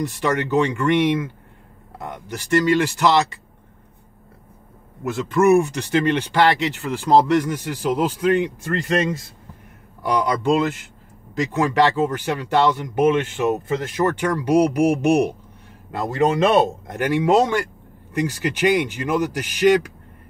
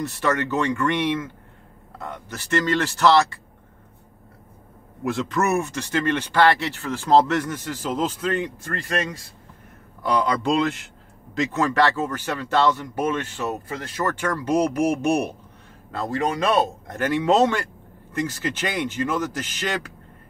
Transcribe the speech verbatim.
started going green. Uh, the stimulus talk was approved, the stimulus package for the small businesses. So those three three things uh, are bullish. Bitcoin back over seven thousand, bullish. So for the short term, bull, bull, bull. Now we don't know. At any moment, things could change. You know that the ship